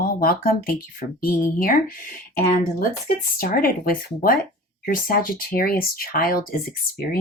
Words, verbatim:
Welcome. Thank you for being here. And let's get started with what your Sagittarius child is experiencing.